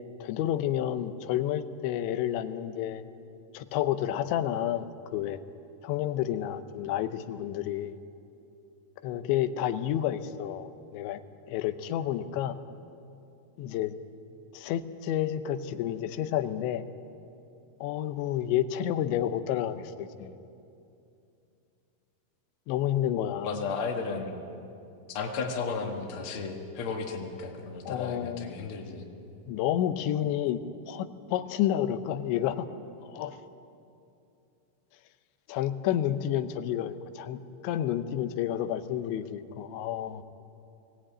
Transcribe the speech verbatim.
되도록이면 젊을 때 애를 낳는 게 좋다고들 하잖아. 그 왜 형님들이나 좀 나이 드신 분들이. 그게 다 이유가 있어. 내가 애를 키워보니까 이제 셋째가 지금 이제 세 살인데 어이구 얘 체력을 내가 못 따라가겠어 이제. 너무 힘든 거야. 맞아, 아이들은 잠깐 사고 나면 다시 회복이 되니까 그걸 따라가기가 어, 되게 힘들지. 너무 기운이 뻗, 뻗친다 그럴까? 얘가 어, 잠깐 눈 뜨면 저기가 있고 잠깐 눈 뜨면 저기 가서 말씀 부리고 있고 아,